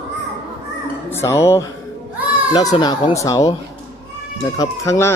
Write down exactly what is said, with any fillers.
เสาลักษณะของเสานะครับข้างล่าง